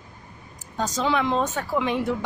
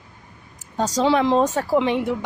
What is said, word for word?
Passou uma moça comendo